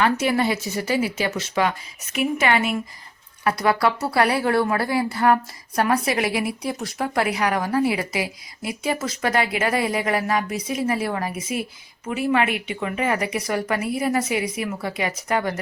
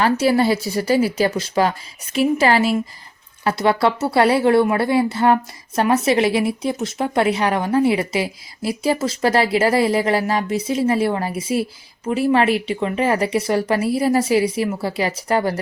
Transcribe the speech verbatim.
ಕಾಂತಿಯನ್ನು ಹೆಚ್ಚಿಸುತ್ತೆ ನಿತ್ಯ ಪುಷ್ಪ. Skin tanning ಅಥವಾ ಕಪ್ಪು ಕಲೆಗಳು, ಮೊಡವೆಯಂತಹ ಸಮಸ್ಯೆಗಳಿಗೆ ನಿತ್ಯ ಪುಷ್ಪ ಪರಿಹಾರವನ್ನು ನೀಡುತ್ತೆ. ನಿತ್ಯ ಪುಷ್ಪದ ಗಿಡದ ಎಲೆಗಳನ್ನು ಬಿಸಿಲಿನಲ್ಲಿ ಒಣಗಿಸಿ ಪುಡಿ ಮಾಡಿ ಇಟ್ಟುಕೊಂಡ್ರೆ ಅದಕ್ಕೆ ಸ್ವಲ್ಪ ನೀರನ್ನು ಸೇರಿಸಿ ಮುಖಕ್ಕೆ ಹಚ್ಚುತ್ತಾ ಬಂದರೆ